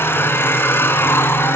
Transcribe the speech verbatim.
(no speech)